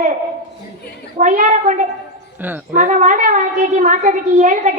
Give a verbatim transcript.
ஒய்யார கொண்டு மக வாழ்ற வாழ்க்கைக்கு மாசத்துக்கு ஏழு கட்ட